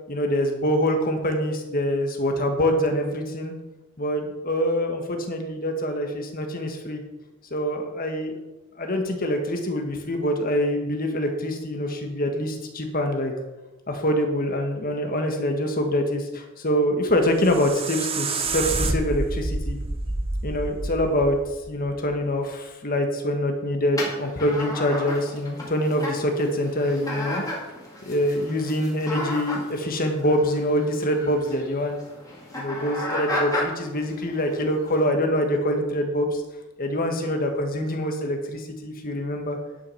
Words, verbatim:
You know, there's borehole companies, there's water boards and everything. But uh, unfortunately, that's our life is nothing is free. So I I don't think electricity will be free, but I believe electricity, you know, should be at least cheaper and like affordable. And hon- honestly, I just hope that is so. If we're talking about steps to steps to save electricity, you know, it's all about, you know, turning off lights when not needed, unplugging chargers, you know, turning off the sockets entirely, you know, uh, using energy efficient bulbs, you know, all these red bulbs, they're the ones, you know, those red bulbs, which is basically like yellow color. I don't know why they call it red bulbs. They're the ones, you know, that consume the most electricity, if you remember.